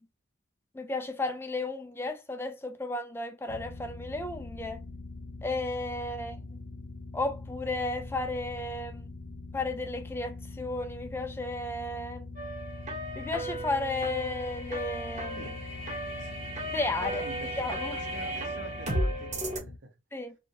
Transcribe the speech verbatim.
Mi piace farmi le unghie, sto adesso provando a imparare a farmi le unghie. E- Oppure fare, fare delle creazioni, mi piace, mi piace fare le... creare, diciamo. Sì, è una passione per tutti. Sì.